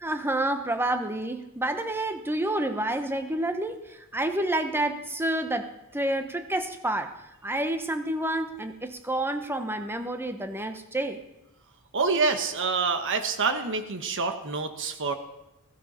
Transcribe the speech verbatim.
Uh-huh, probably. By the way, do you revise regularly? I feel like that's uh, the tri- trickiest part. I read something once and it's gone from my memory the next day. Oh, yes, uh, I've started making short notes for